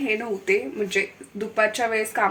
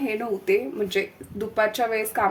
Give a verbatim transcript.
हे नव्हते, म्हणजे दुपारच्या वेळेस काम